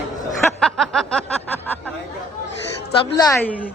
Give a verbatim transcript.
Sablay.